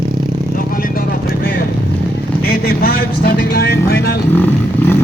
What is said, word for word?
Local Indoro prepare. eighty-five starting line final.